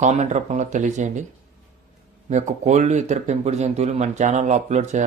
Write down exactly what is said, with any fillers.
Comment రూపంలో తెలియజేయండి. మీ యొక్క కోళ్ళు ఇతర పెంపుడు జంతువులు మన ఛానల్లో అప్లోడ్ చేయాలి